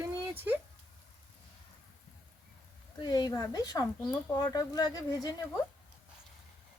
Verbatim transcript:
নিয়েছি। তো এইভাবে সম্পূর্ণ পরোটাগুলো আগে ভেজে নেব।